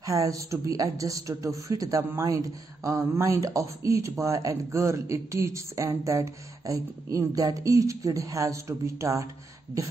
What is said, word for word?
has to be adjusted to fit the mind uh, mind of each boy and girl it teaches, and that uh, that each kid has to be taught different